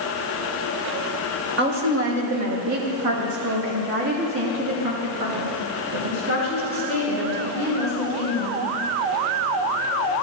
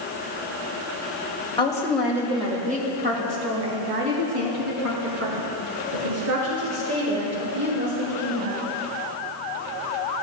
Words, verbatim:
Ellison landed them at a big department store and guided his aunt to the trunk department, with instructions to stay there until he and Leslie came home.